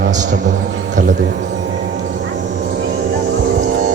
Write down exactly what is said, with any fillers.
రాష్ట్రము కలదు.